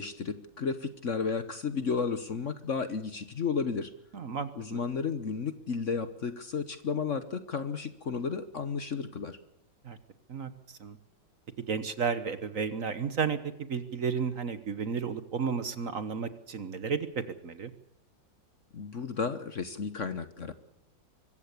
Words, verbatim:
değiştirip grafikler veya kısa videolarla sunmak daha ilgi çekici olabilir. Tamam. Uzmanların günlük dilde yaptığı kısa açıklamalar da karmaşık konuları anlaşılır kılar. Gerçekten haklısın. Peki gençler ve ebeveynler internetteki bilgilerin hani güvenilir olup olmamasını anlamak için nelere dikkat etmeli? Burada resmi kaynaklara